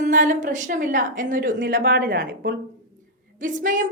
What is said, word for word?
എന്നാലും പ്രശ്നമില്ല എന്നൊരു നിലപാടിലാണിപ്പോൾ. വിസ്മയം